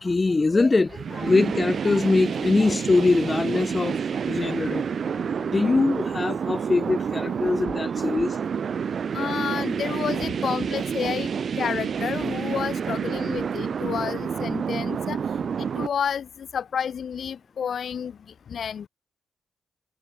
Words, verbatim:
key, isn't it? Great characters make any story regardless of genre. Do you have a favorite characters in that series? Uh, there was a complex A I character who was struggling with it was sentence. It was surprisingly poignant.